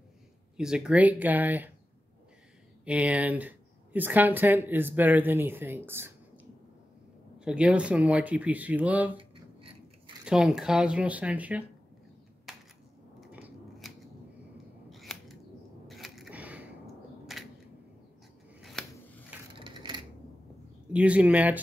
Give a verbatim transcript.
He's a great guy, and his content is better than he thinks. So give us some Y T P C love. Tell him Cosmo sent you. Using matches